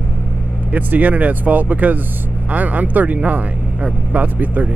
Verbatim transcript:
it's the internet's fault because I'm, I'm thirty-nine, or about to be thirty-nine.